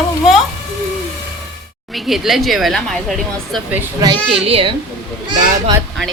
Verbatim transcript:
मी घेतलंय जेवायला. माझ्यासाठी मस्त फिश फ्राय केली आहे, डाळ भात आणि